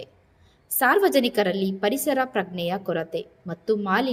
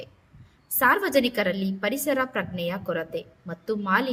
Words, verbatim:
ಸಾರ್ವಜನಿಕರಲ್ಲಿ ಪರಿಸರ ಪ್ರಜ್ಞೆಯ ಕೊರತೆ ಮತ್ತು ಮಾಲಿನ್ಯ